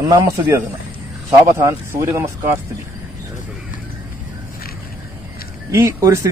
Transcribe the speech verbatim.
ഒന്നാമത്തെ സ്ഥിതി അതാണ്. സാവധാൻ സൂര്യ നമസ്കാർ സ്ഥിതി. ഈ ഒരു